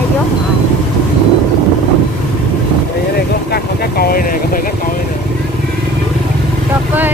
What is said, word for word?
vô. Đây này có các có cá coi nè, có bơi cá coi nè. Cà phê